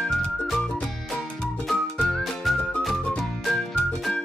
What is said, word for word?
(no speech)